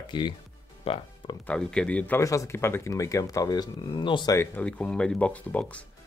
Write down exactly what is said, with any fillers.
aqui, pá, pronto, está ali o Kedir, talvez faça aqui parte aqui no meio campo, talvez, não sei, ali como meio box to box,